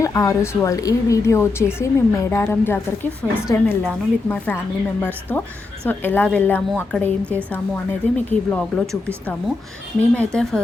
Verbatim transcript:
ఆరుస్ world. ఈ video వచ్చేసి మేము మేడారం జాతరకి ఫస్ట్ టైం వెళ్ళాను విత్ మై ఫ్యామిలీ మెంబర్స్తో. సో ఎలా వెళ్ళాము, అక్కడ ఏం చేసాము అనేది మీకు ఈ వ్లాగ్లో చూపిస్తాము. మేమైతే